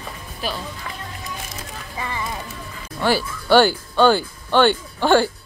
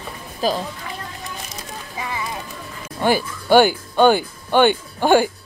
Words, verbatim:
Ito oh. Oy, oy, oy, oy, oy.